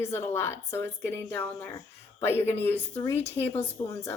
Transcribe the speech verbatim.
use it a lot, so it's getting down there. But you're going to use three tablespoons of